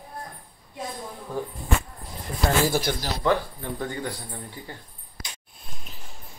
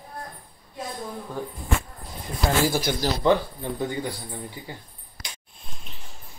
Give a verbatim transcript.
तो चलते हैं ऊपर गणपति के दर्शन करने। ठीक है,